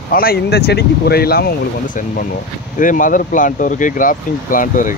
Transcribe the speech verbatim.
ஆனால் இந்த செடிக்கு குறையில்லாமல் உங்களுக்கு வந்து சென்ட் பண்ணுவோம். இதே மதர் பிளான்ட்டும் இருக்குது, கிராஃப்டிங் பிளான்ட்டும் இருக்குது.